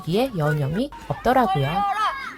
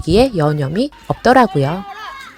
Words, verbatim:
있기에 여념이 없더라고요.